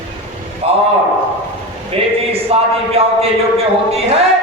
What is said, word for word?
और बेटी शादी ब्याह के योग्य होती है